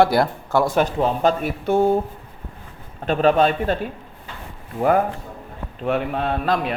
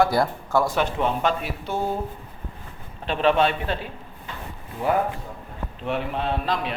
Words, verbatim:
ya. Kalau seratus dua puluh empat itu ada berapa I P tadi? dua, dua ratus lima puluh enam ya.